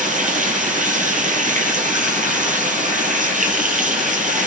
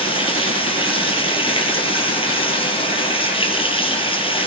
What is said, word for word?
(no speech)